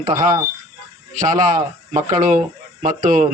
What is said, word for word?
ಅಂತಹ ಶಾಲಾ ಮಕ್ಕಳು ಮತ್ತು